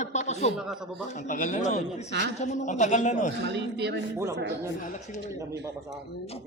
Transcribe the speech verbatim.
Nagpapasok. Ang tagal na nun. Ang tagal na nun. Mali yung tira niya. Wala mo ganyan. Alak siguro yung kami babasahan.